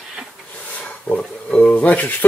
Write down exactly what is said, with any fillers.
Вот. Значит, что